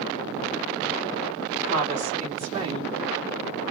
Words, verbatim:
Harvest in Spain.